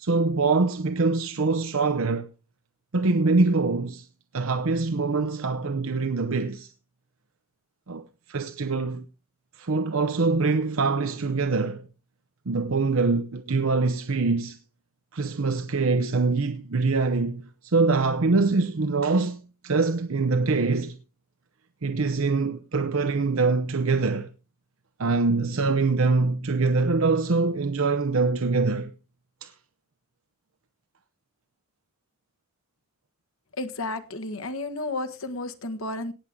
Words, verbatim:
So bonds become so stronger. But in many homes, the happiest moments happen during the meals. Uh, Festival food also bring families together. The Pongal, the Diwali sweets, Christmas cakes, and Eid biryani. So the happiness is not just in the taste, it is in preparing them together and serving them together and also enjoying them together. Exactly. And you know what's the most important